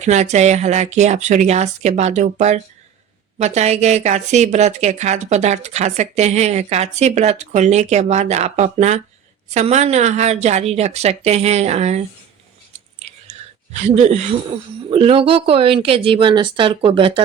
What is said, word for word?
रखना चाहिए। हालांकि आप सूर्यास्त के बाद ऊपर बताए गए एकादशी व्रत के खाद्य पदार्थ खा सकते हैं। एकादशी व्रत खोलने के बाद आप अपना सामान्य आहार जारी रख सकते हैं। लोगों को इनके जीवन स्तर को बेहतर